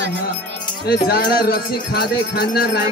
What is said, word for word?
जाड़ा रसी खादे खाना